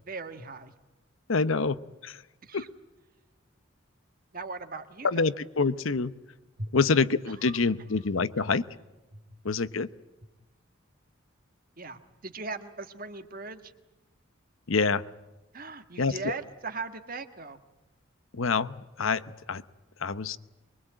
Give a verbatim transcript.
Very high. I know. Now, what about you? I've done that before too. Was it a good, did you, did you like the hike? Was it good? Yeah. Did you have a swingy bridge? Yeah. You yes, did? So how did that go? Well, I, I, I was